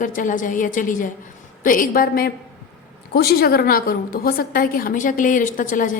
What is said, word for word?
कर चला जाए या चली जाए। तो एक बार मैं कोशिश अगर ना करूँ तो हो सकता है कि हमेशा के लिए ये रिश्ता चला जाए।